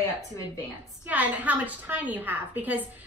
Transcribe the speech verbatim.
up to advanced. Yeah, and how much time you have, because